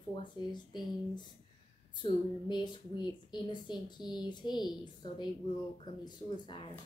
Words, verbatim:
forces, things to mess with innocent kids' heads so they will commit suicide.